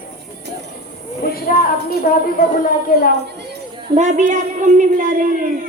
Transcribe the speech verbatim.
बुशरा अपनी भाभी को बुला के लाओ। भाभी आपको अम्मी बुला रही है।